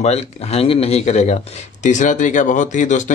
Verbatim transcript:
Mobile hang नहीं करेगा। तीसरा तरीका बहुत ही दोस्तों